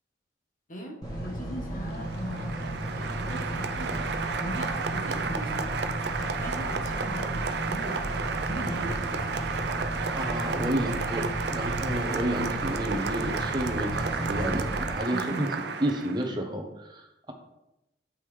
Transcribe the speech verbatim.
네? 어, 최진 씨는 그 경기 잘하는啊，我也是，然后我养宠物原因是因为想着，还是说疫情的时候。